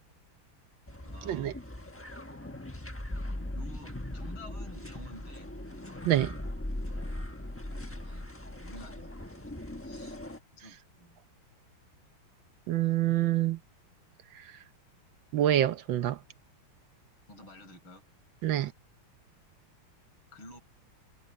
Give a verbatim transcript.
네네. 어 정답은 병원데 네. 음, 뭐예요, 정답? 정답 알려드릴까요? 네. 글로